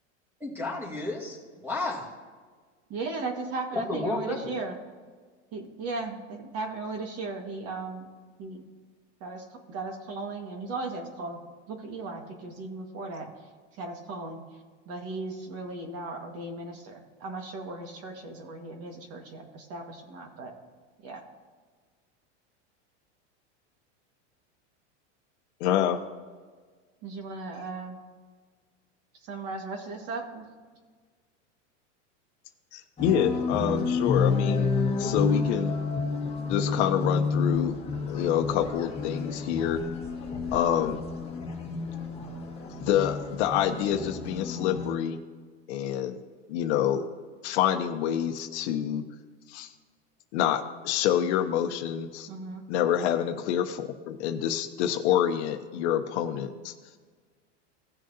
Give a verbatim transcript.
Thank God he is. Wow. Yeah, that just happened, I think, earlier this year. He, yeah, it happened earlier this year. He um he got his got his calling, and he's always had his calling. Look at Eli pictures even before that. He's had his calling, but he's really now an ordained minister. I'm not sure where his church is or where he has a church yet established or not, but yeah. Wow. Did you want to uh, summarize the rest of this up? Yeah, um, sure. I mean, so we can just kind of run through, you know, a couple of things here. Um, the the idea is just being slippery, and you know, finding ways to not show your emotions, mm-hmm. never having a clear form, and dis disorient your opponents.